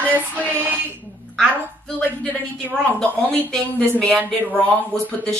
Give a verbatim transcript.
Honestly, I don't feel like he did anything wrong. The only thing this man did wrong was put this